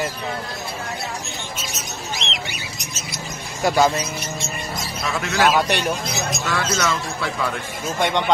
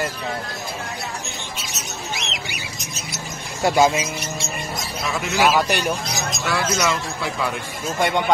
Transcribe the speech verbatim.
Ito, daming kakatail, oh. Kakatail lang, two five pares. two five ang